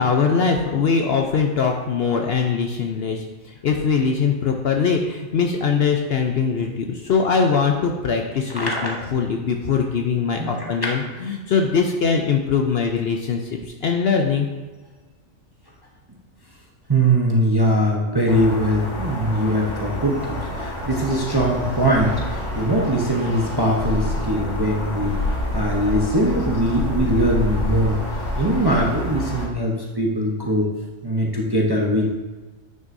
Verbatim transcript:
our life. We often talk more and listen less. If we listen properly, misunderstanding reduce. So I want to practice listening fully before giving my opinion. So this can improve my relationships and learning. Hmm, yeah, very well. You have the good thoughts. This is a strong point. You know, listening is powerful skill. When we uh, listen, we, we learn more. In my book, listening helps people grow mm, together with